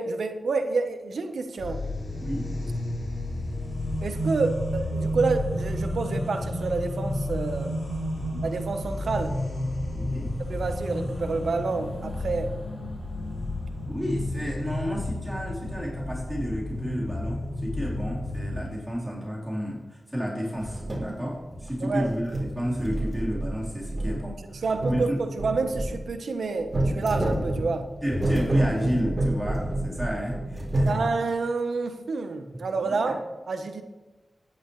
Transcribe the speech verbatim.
Je vais... Ouais, j'ai une question. Est-ce que, euh, du coup là, je, je pense que je vais partir sur la défense, euh, la défense centrale. C'est plus facile, il récupère le ballon. Après... Oui, c'est normalement si tu as, si tu as les capacités de récupérer le ballon, ce qui est bon, c'est la défense centrale, comme c'est la défense, d'accord? Si tu ouais. peux jouer la défense et récupérer le ballon, c'est ce qui est bon. Je suis un peu comme toi, tu vois, même si je suis petit, mais je suis large un peu, tu vois. Tu es plus agile, tu vois, c'est ça, hein? Euh, hmm. Alors là, agilité.